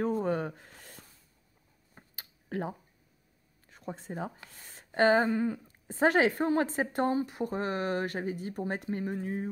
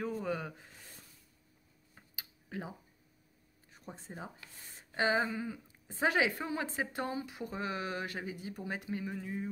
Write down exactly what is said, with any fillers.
Euh, là, je crois que c'est là. Euh, ça, j'avais fait au mois de septembre pour, euh, j'avais dit pour mettre mes menus.